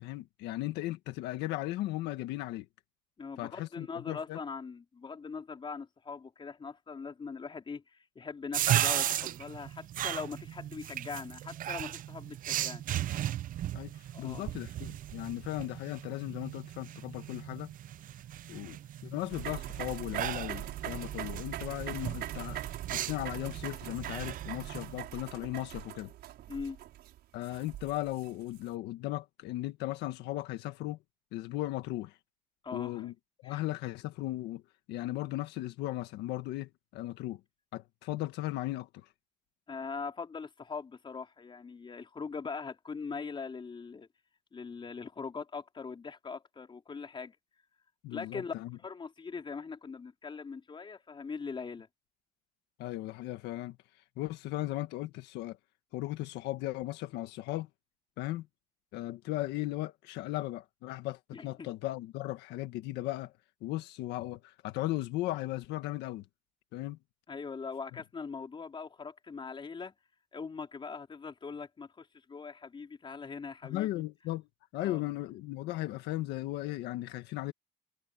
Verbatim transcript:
فاهم يعني، انت انت تبقى ايجابي عليهم وهم ايجابيين عليك، آه، بغض فهتحس ان الموضوع النظر فاهم. اصلا عن بغض النظر بقى عن الصحاب وكده، احنا اصلا لازم أن الواحد ايه يحب نفسه بقى ويتقبلها، حتى لو مفيش حد بيشجعنا، حتى لو مفيش صحاب بتشجعنا. أيوة، اه. بالظبط ده حقيقي. يعني فعلا ده حقيقة، انت لازم زي ما انت قلت فعلا تتقبل كل حاجة. وبمناسبة بقى الصحاب والعيلة والكلام ده كله، انت بقى ايه الم- انت داخلين على ايام صيف زي ما انت عارف، ومصيف بقى كلنا طالعين مصيف وكده. امم. آه انت بقى لو لو قدامك ان انت مثلا صحابك هيسافروا اسبوع مطروح، اه. و- واهلك هيسافروا يعني برضو نفس الاسبوع مثلا برضو ايه آه، مطروح، هتفضل تسافر مع مين اكتر؟ آه، افضل الصحاب بصراحة، يعني الخروجة بقى هتكون مايلة لل... لل... للخروجات اكتر والضحك اكتر وكل حاجة. لكن لو بالظبط يعني. قرار مصيري زي ما احنا كنا بنتكلم من شوية فهميل للعيلة. ايوه ده حقيقة فعلا. بص فعلا زي ما انت قلت السؤال، خروجة الصحاب دي او مصيف مع الصحاب، فاهم، آه، بتبقى ايه اللي هو شقلبة بقى، رايح بقى تتنطط بقى وتجرب حاجات جديدة بقى. وبص وه- هتقعدوا اسبوع، هيبقى اسبوع جامد قوي، فاهم. ايوه، لو عكسنا الموضوع بقى وخرجت مع العيلة، امك بقى هتفضل تقول لك ما تخشش جوه يا حبيبي، تعالى هنا يا ايوه حبيبي. بالظبط. ايوه اه. ما- الموضوع هيبقى فاهم زي هو ايه يعني، خايفين عليك